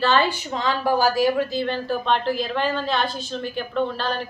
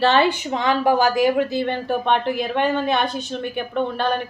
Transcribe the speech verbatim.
guy శ్వాన్ బాబా దేవుడి దీవెనతో పాటు ఇరవై మంది ఆశీస్సులు మీకు ఎప్పుడు ఉండాలని